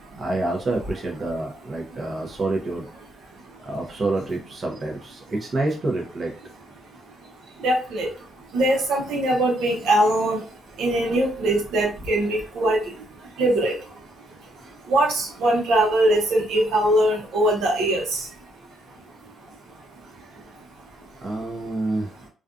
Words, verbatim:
I also appreciate the like uh, solitude of solo trips sometimes. It's nice to reflect. Definitely. There's something about being alone in a new place that can be quite liberating. What's one travel lesson you have learned over the years? Um,